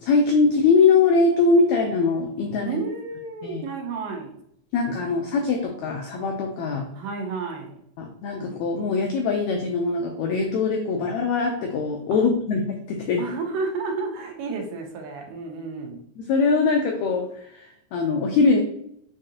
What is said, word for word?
最近切り身の冷凍みたいなのをインターネットで、はいはい。なんかあの、鮭とかサバとか、はいはい。あ、なんかこう、もう焼けばいいだけのものがこう冷凍でこうバラバラバラってこう、オーブンに入ってて、いいですね、それ。うんうん。それをなんかこう、あの、お昼に